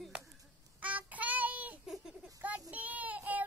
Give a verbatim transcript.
आखे कटी